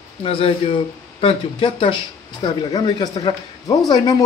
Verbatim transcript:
Ez egy Pentium kettes, ezt elvileg emlékeztek rá. Van hozzá egy